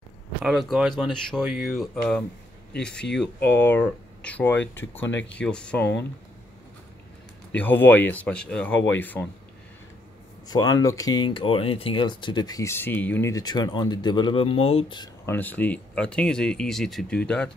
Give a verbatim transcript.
Hello guys, want to show you um, if you are try to connect your phone, the Huawei, especially uh, Huawei phone, for unlocking or anything else to the P C, you need to turn on the developer mode. Honestly, I think it's easy to do that.